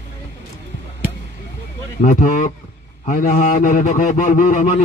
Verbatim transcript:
Matuk, hinahanap ako, Balbur,